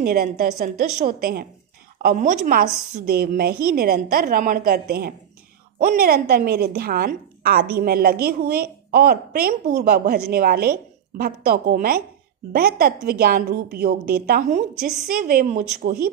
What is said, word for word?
निरंतर संतुष्ट होते हैं और मुझ वासुदेव में ही निरंतर रमण करते हैं। उन निरंतर मेरे ध्यान आदि में लगे हुए और प्रेम पूर्वक भजने वाले भक्तों को मैं वह तत्व ज्ञान रूप योग देता हूँ जिससे वे मुझको ही